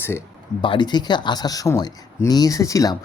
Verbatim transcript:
বাড়ি থেকে আসার সময় নিয়ে এসেছিলাম